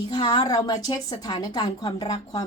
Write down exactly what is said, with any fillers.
ค่ะเรามาเช็คสถานการณ์ความรักความ